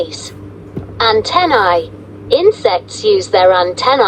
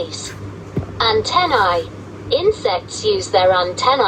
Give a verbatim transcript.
Antennae. Insects use their antennae